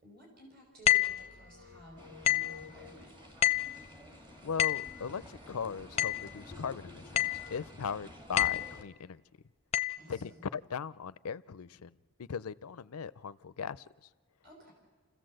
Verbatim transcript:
What impact do electric cars have on the environment? Well, electric cars help reduce carbon emissions if powered by clean energy. They can cut down on air pollution because they don't emit harmful gases. Okay.